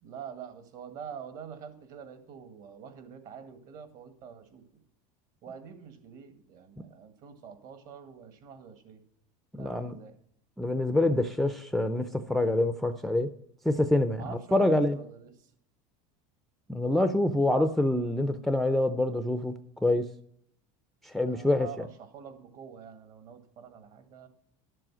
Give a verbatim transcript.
لا لا، بس هو ده هو ده دخلت كده لقيته واخد ريت عالي وكده، فقلت اشوفه. هو قديم مش جديد يعني، ألفين وتسعتاشر و2021، لا، تلات انا اجزاء. أنا بالنسبه لي الدشاش آه، نفسي اتفرج عليه، ما اتفرجتش عليه، بس لسه سينما ما يعني اعرفش هو اتفرج نزل عليه. ولا لسه. والله اشوفه، وعروس اللي انت بتتكلم عليه دوت برضه اشوفه كويس، مش حي- مش يعني وحش ده يعني. ارشحه لك بقوة يعني، لو ناوي تتفرج على حاجة